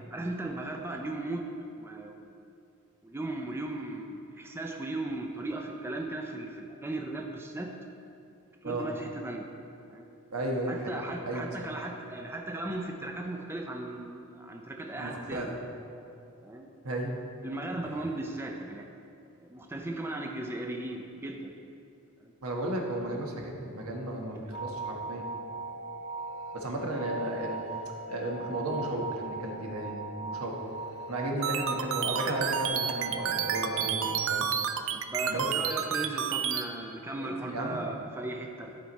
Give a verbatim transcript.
عارف انت المغاربه ليهم مود وليهم وليهم احساس وليهم طريقه في الكلام كده في الاغاني الراب بالذات بتودي في حته ثانيه. ايوه حتى حتى حتى كلام حتى يعني حتى كلامهم في التراكات مختلف عن عن تراكات اي حد تاني. ايوه المغاربه كمان بالذات يعني مختلفين كمان عن الجزائريين جدا. ما انا بقول لك هو ملامس مجالنا ما بيخلصش حرفيا. بس عامة يعني الموضوع مشوق اللي بنتكلم فيه ده مشوق. انا عاجبني ان احنا بنتكلم على فكره عايز بس ايه رايك ننزل طب نكمل في اي حته؟